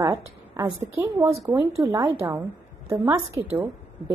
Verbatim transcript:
But as the king was going to lie down, the mosquito